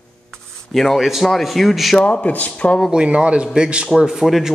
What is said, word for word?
You know, it's not a huge shop. It's probably not as big square footage